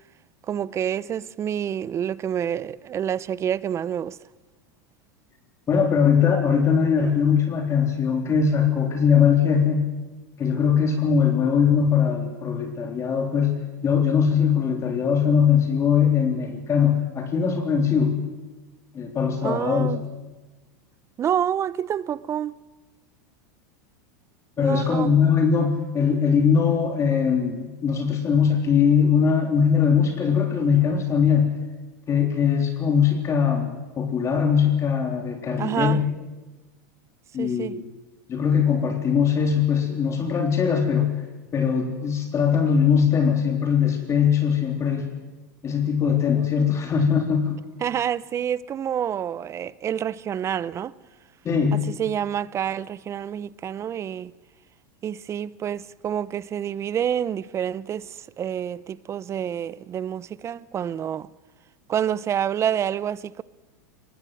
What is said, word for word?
Como que ese es mi, lo que me, la Shakira que más me gusta. Bueno, pero ahorita, ahorita me ha divertido mucho la canción que sacó que se llama El Jefe, que yo creo que es como el nuevo himno para el proletariado. Pues yo, yo no sé si el proletariado suena ofensivo en, en mexicano. Aquí no es ofensivo, eh, para los trabajadores, Ah, no, aquí tampoco. pero es No, como un no. nuevo himno. El, el himno, eh, nosotros tenemos aquí una, un género de música, yo creo que los mexicanos también, que, que es como música popular, música de carretera. Ajá, sí, sí. Y yo creo que compartimos eso, pues no son rancheras, pero, pero tratan los mismos temas, siempre el despecho, siempre el- ese tipo de temas, ¿cierto? Sí, es como eh, el regional, ¿no? Así se Sí, llama acá el regional mexicano y, y sí, pues como que se divide en diferentes eh, tipos de, de música cuando, cuando se habla de algo así